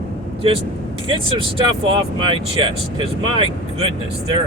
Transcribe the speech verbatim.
just get some stuff off my chest, because my goodness, there